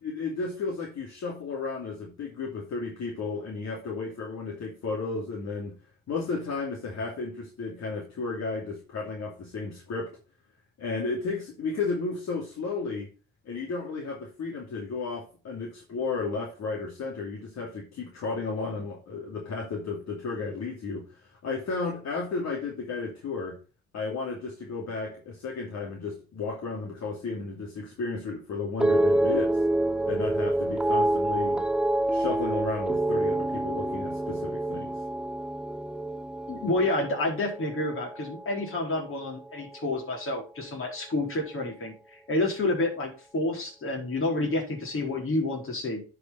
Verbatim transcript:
It, it just feels like you shuffle around as a big group of thirty people and you have to wait for everyone to take photos, and then most of the time it's a half-interested kind of tour guide just prattling off the same script. And it takes, because it moves so slowly, and you don't really have the freedom to go off and explore left, right, or center. You just have to keep trotting along the path that the, the tour guide leads you. I found after I did the guided tour, I wanted just to go back a second time and just walk around the Colosseum and just experience it for the wonder that it is, and not have to be constantly shuffling around with thirty other people looking at specific things. Well, yeah, I, I definitely agree with that, because anytime I've gone on any tours myself, just on like school trips or anything, it does feel a bit like forced, and you're not really getting to see what you want to see.